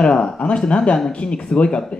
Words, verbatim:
だからあの人なんであんな筋肉すごいかって